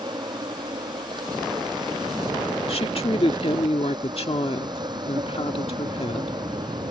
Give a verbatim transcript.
She treated Emmy like a child and patted her head.